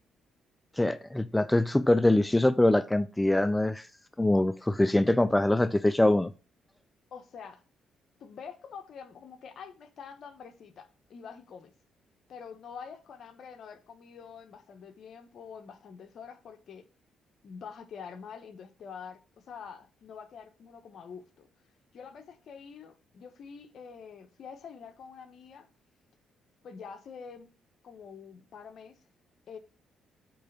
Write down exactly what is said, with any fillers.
Que el plato es súper delicioso, pero la cantidad no es como suficiente como para dejarlo satisfecho a uno. O sea, tú ves como que, como que, ay, me está dando hambrecita y vas y comes. Pero no vayas con hambre de no haber comido en bastante tiempo o en bastantes horas porque vas a quedar mal y entonces te va a dar, o sea, no va a quedar uno como a gusto. Yo las veces que he ido, yo fui, eh, fui a desayunar con una amiga, pues ya hace como un par de meses, eh,